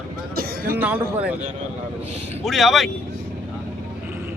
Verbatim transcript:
నాలుగు రూపాయలు మూడు యాభై